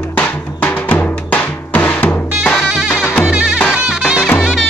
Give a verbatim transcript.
(no speech)